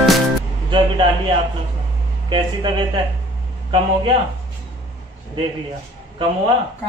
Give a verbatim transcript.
जो भी डाली आप लोग कैसी तबीयत है? कम हो गया? देख लिया, कम हुआ?